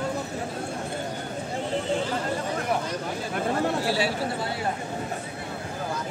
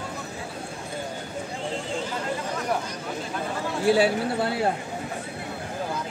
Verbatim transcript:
ये लाइन में दबाने का